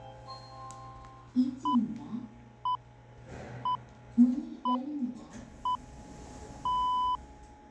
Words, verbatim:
이지입니다. 문이 열립니다.